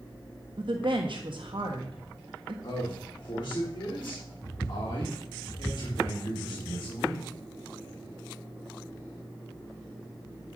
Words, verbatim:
The bench was hard. Of course it is. I entertain you dismissally.